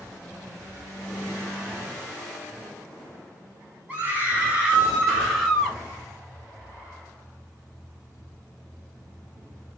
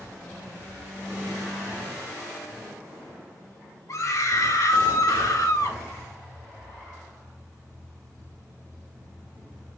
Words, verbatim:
(no speech)